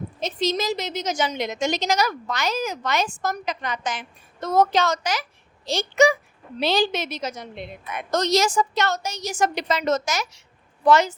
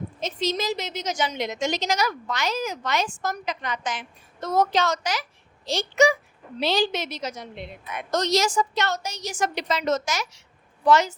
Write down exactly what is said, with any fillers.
एक female baby का जन्म ले लेता है, लेकिन अगर वाई वाई स्पर्म टकराता है तो वो क्या होता है, एक मेल बेबी का जन्म ले लेता है। तो ये सब क्या होता है, ये सब डिपेंड होता है वॉइस